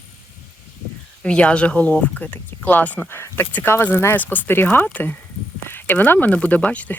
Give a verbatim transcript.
В'яже головки такі, класно. Так цікаво за нею спостерігати. І вона в мене буде, бачите,